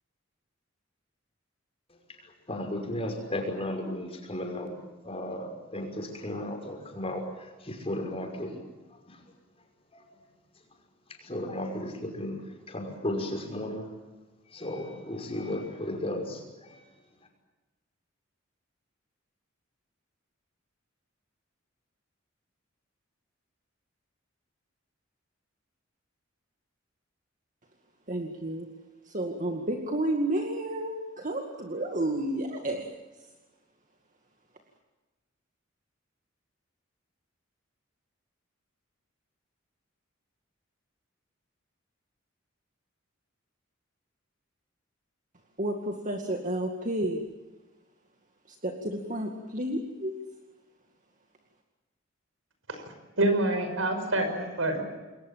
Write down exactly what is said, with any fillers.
Um, but he has economic news coming out. Uh, I think just came out or come out before the market. So the market is looking kind of bullish this morning. So we'll see what, what it does. Thank you. So, um, Bitcoin Mayor, come through, yes. Or Professor L P, step to the front, please. Good morning. I'll start before